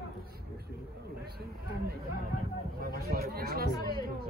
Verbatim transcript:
Там